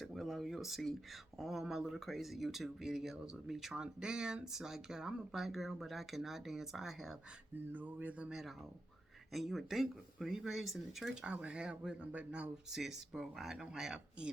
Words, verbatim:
Willow, you'll see all my little crazy YouTube videos of me trying to dance. Like, yeah, I'm a black girl, but I cannot dance. I have no rhythm at all. And you would think, when you raised in the church, I would have rhythm, but no, sis, bro, I don't have any.